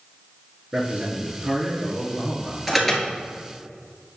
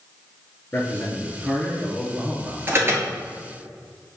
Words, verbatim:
Representative Carter of Oklahoma.